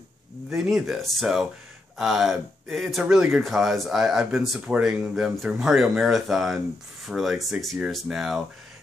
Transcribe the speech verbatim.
they need this. So uh, it's a really good cause. I, I've been supporting them through Mario Marathon for like six years now.